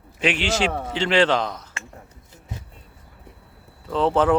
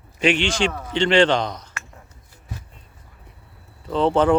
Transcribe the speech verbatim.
백이십일 미터. 또 바로